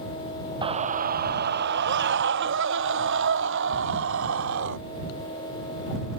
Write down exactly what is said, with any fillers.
(no speech)